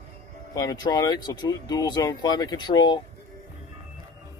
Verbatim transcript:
Climatronic, so dual zone climate control.